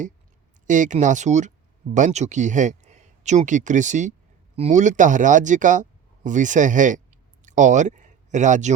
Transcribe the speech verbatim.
एक नासूर बन चुकी है, चूँकि कृषि मूलतः राज्य का विषय है और राज्यों